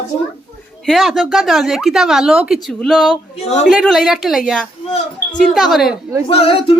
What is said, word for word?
হে হাতক গা দেওয়া যায় কিতা ভালো কিছু লো প্লেট লাইলা একটা লাইয়া চিন্তা করে